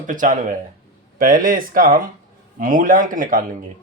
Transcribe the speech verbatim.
पचानवे है। पहले इसका हम मूलांक निकालेंगे।